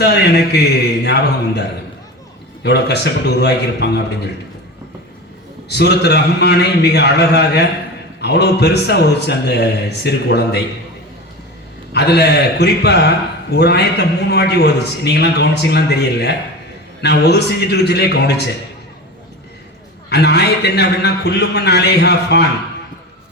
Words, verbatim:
தான் எனக்கு ஞாபகம் வந்தார்கள், எவ்வளோ கஷ்டப்பட்டு உருவாக்கியிருப்பாங்க அப்படின்னு சொல்லிட்டு. சூரத் ரஹ்மானை மிக அழகாக அவ்வளோ பெருசாக ஓதிச்சு அந்த சிறு குழந்தை. அதில் குறிப்பாக ஒரு ஆயத்தை மூணு வாட்டி ஓதிச்சு. நீங்களாம் கவனிச்சிங்களாம் தெரியல, நான் ஒது செஞ்சுட்டு வச்சுலே கவனிச்சேன். அந்த ஆயத்து என்ன அப்படின்னா, குல்லுமன் அலைஹா ஃபான்,